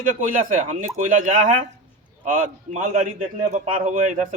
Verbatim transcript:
कोयला से हमने कोयला जा है और मालगाड़ी देख ले अब पार हुए इधर से